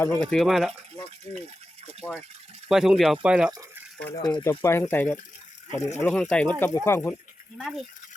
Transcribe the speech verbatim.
มันก็ถือมาแล้วปล่อยถุงเดียวปล่อยแล้วจะปล่อยข้างใต้แบบตอนนี้เอาลงข้างใต้มันกลับไปคว้างพุ่น